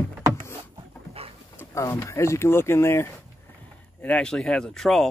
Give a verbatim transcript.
Um, as you can look in there, it actually has a trough